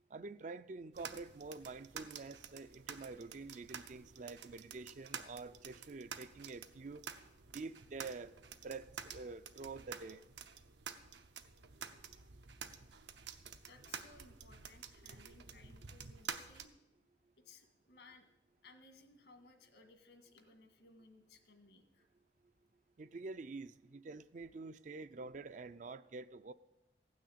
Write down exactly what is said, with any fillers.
I've been trying to incorporate more mindfulness uh, into my routine, little things like meditation or just uh, taking a few deep uh, breaths uh, throughout the day. That's so important. I've been trying to do the same. It's man amazing how much a difference even a few minutes can make. It really is. It helps me to stay grounded and not get up